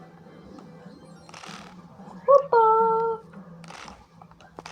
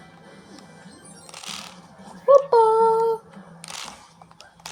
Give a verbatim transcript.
Hoppa.